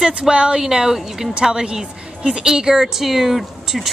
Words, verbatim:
sits well, you know, you can tell that he's he's eager to to